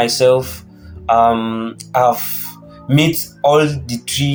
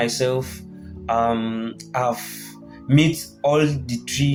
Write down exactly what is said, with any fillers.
myself, um, I've met all the three